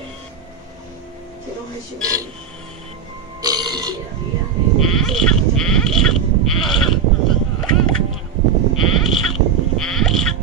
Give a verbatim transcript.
제가 훨씬 미안해.